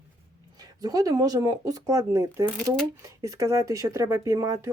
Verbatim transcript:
Згодом можемо ускладнити гру і сказати, що треба піймати